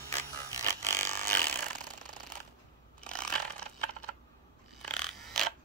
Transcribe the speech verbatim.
(no speech)